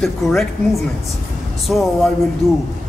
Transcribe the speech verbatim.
the correct movements. So I will do